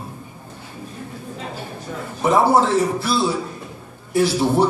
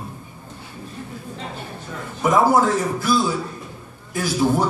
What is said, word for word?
But I wonder if good is the